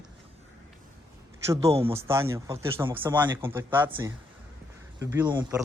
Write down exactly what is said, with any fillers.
В чудовому стані, фактично в максимальній комплектації, в білому